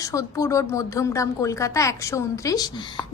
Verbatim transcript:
Sodepur road, Madhyamgram, Kolkata একশো উনত্রিশ।